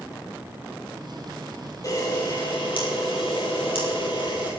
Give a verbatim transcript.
(no speech)